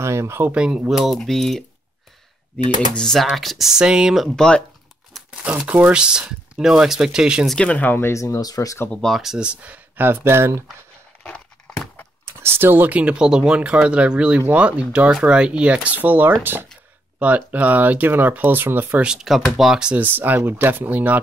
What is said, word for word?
I am hoping will be the exact same, but of course, no expectations given how amazing those first couple boxes have been. Still looking to pull the one card that I really want, the Darkrai E X Full Art, but uh, given our pulls from the first couple boxes, I would definitely not